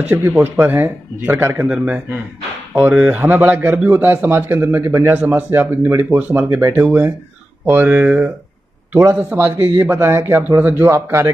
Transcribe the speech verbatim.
सचिव की पोस्ट पर हैं सरकार के अंदर में, और हमें बड़ा गर्व भी होता है समाज के अंदर में कि बंजारा समाज से आप इतनी बड़ी पोस्ट संभाल के बैठे हुए हैं। और थोड़ा सा समाज के ये बताएं कि आप थोड़ा सा जो आप कार्य